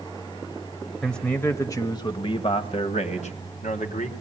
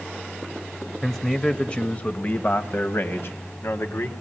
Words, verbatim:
Since neither the Jews would leave off their rage, nor the Greeks